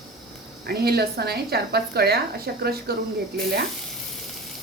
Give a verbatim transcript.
आणि हे लसण आहे चार पाच कळ्या अशा क्रश करून घेतलेल्या.